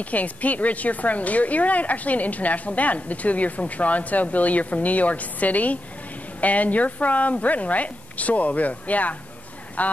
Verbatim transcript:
Kings. Pete, Rich, you're from, you're, you're actually an international band. The two of you are from Toronto. Billy, you're from New York City. And you're from Britain, right? Sort of, yeah. Yeah.